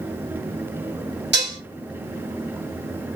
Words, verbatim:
(no speech)